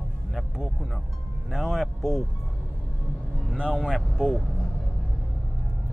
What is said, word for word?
Não é pouco não. Não é pouco. Não é pouco.